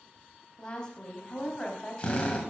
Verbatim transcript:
Lastly, however effective